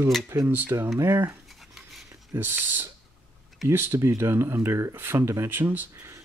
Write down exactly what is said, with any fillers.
Little pins down there. This used to be done under Fundimensions.